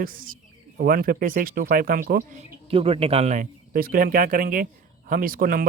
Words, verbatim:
One fifty six to five का हमको cube root निकालना है। तो इसके लिए हम क्या करेंगे, हम इसको नंबर